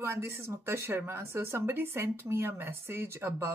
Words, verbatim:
Everyone, this is Mukta Sharma. So somebody sent me a message about